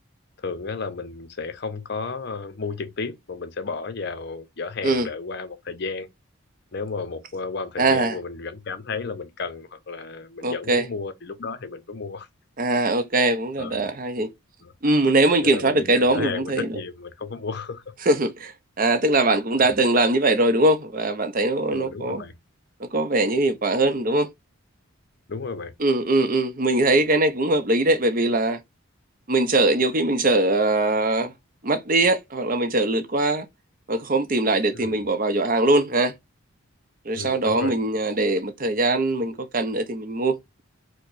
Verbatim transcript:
Thường á là mình sẽ không có, ơ, mua trực tiếp mà mình sẽ bỏ vào giỏ hàng Ừm. đợi qua một thời gian. Nếu mà một qua qua một thời gian mà À. mình vẫn cảm thấy là mình cần hoặc là mình Ô vẫn muốn kê. mua thì lúc đó thì mình mới mua. À, ô kê, cũng rất Ờ. là hay. Ờ. Ừm, nếu mình Cho kiểm nên soát được những cái cái đó giỏ mình cũng hàng mà thấy rất là nhiều mình không có mua. À, tức là bạn cũng đã Ừm. từng làm như vậy rồi, đúng không? Và bạn thấy nó nó Ừ, đúng rồi có bạn. nó có vẻ như hiệu quả hơn, đúng không? Đúng rồi bạn. Ừm, ừm, ừm, mình thấy cái này cũng hợp lý đấy, bởi vì là mình sợ nhiều khi mình sợ, ờ, mất đi á, hoặc là mình sợ lướt qua và không tìm lại được thì Ừm. mình bỏ vào giỏ hàng luôn ha. Rồi sau Ừm, đúng đó rồi. mình, à, để một thời gian mình có cần nữa thì mình mua.